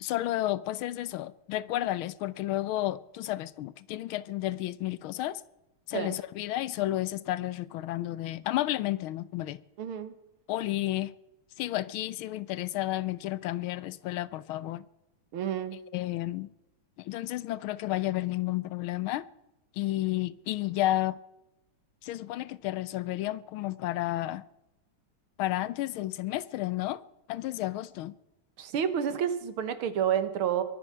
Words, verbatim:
Solo, pues es eso, recuérdales, porque luego, tú sabes, como que tienen que atender diez mil cosas, se les Sí. olvida y solo es estarles recordando de, amablemente, ¿no? Como de, Ujú. Oli, sigo aquí, sigo interesada, me quiero cambiar de escuela, por favor. Ujú. Eh, entonces no creo que vaya a haber ningún problema y, y ya se supone que te resolverían como para, para antes del semestre, ¿no? Antes de agosto. Sí, pues es que se supone que yo entro